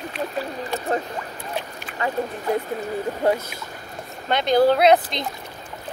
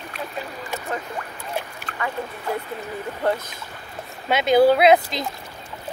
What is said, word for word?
People think you need a push. I think you're just going to need a push. Might be a little rusty.